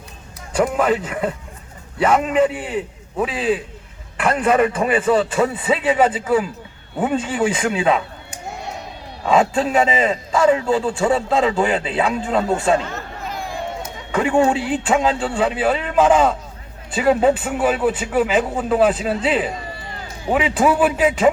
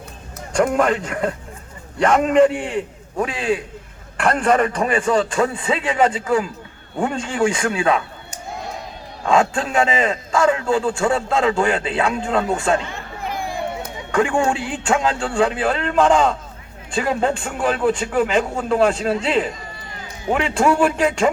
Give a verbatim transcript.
정말 양면이 우리 간사를 통해서 전 세계가 지금 움직이고 있습니다. 하여튼간에 딸을 둬도 저런 딸을 둬야 돼. 양준환 목사님. 그리고 우리 이창환 전사님이 얼마나 지금 목숨 걸고 지금 애국운동 하시는지 우리 두 분께 경